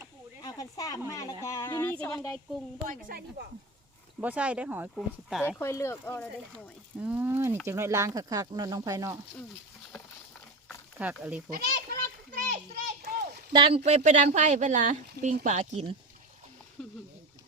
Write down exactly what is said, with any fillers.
เอาคันซ้ำมาแล้วค่ะที่นี่ก็ยังได้กุ้งบ่อยก็ใช่นี่บอกบ่ใช่ได้หอยกุ้งสิตายค่อยเลือกเอาแล้วได้หอยอ๋อนี่จังเลยล้างคักๆนอนน้องไผ่เนาะคักอะไรพวกดังไปไปดังไผ่ไปละปิ้งปลากิน